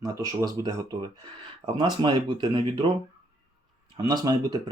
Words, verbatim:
на те, що у вас буде готове. А в нас має бути не відро, а в нас має бути